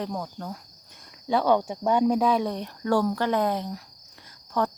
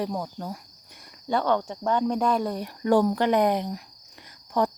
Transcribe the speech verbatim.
ไปหมดเนาะแล้วออกจากบ้านไม่ได้เลยลมก็แรงพอ